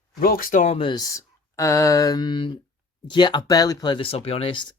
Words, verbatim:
Rogue Stormers. Um, yeah, I barely played this, I'll be honest.